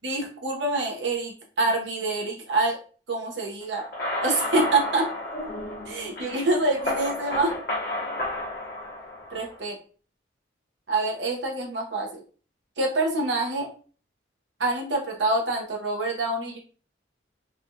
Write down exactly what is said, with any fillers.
Discúlpame, Eric, Arvideric, al, como se diga. O sea, yo quiero saber quién es ese más. Respeto. A ver, esta que es más fácil. ¿Qué personaje han interpretado tanto Robert Downey